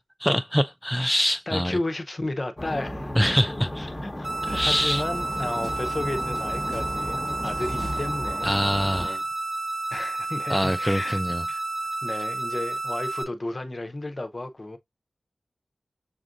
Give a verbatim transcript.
딸 아, 키우고 싶습니다. 딸. 하지만 어, 뱃속에 있는 아이까지 아들이기 때문에 아, 네. 아, 그렇군요. 네, 이제 와이프도 노산이라 힘들다고 하고